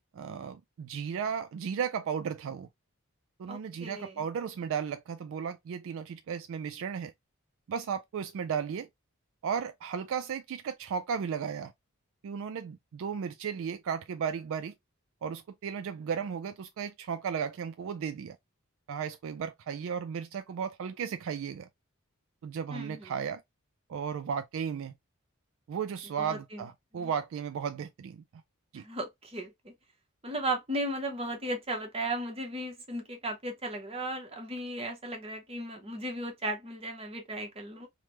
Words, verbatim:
अ, जीरा जीरा का पाउडर था वो। तो उन्होंने ओके। जीरा का पाउडर उसमें डाल रखा, तो बोला कि ये तीनों चीज़ का इसमें मिश्रण है, बस आपको इसमें डालिए और हल्का सा एक चीज़ का छौंका भी लगाया, कि उन्होंने दो मिर्चें लिए काट के बारीक-बारीक और उसको तेल में जब गरम हो गया तो उसका एक छौंका लगा के हमको वो दे दिया। कहा इसको एक बार खाइए और मिर्चा को बहुत हल्के से खाइएगा। तो जब हुँ, हमने हुँ। खाया और वाक़ई में वो जो स्वाद बहुत ही था, वो वाक़ई में बहुत बेहतरीन था। जी। Okay, okay. मतलब आपने मतलब बहुत ही अच्छा बताया, मुझे भी सुन के काफ़ी अच्छा लग रहा है और अभी ऐसा लग रहा है कि म मुझे भी वो चाट मिल जाए, मैं भी ट्राई कर लूँ।